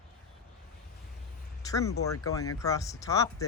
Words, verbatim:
trim board going across the top there.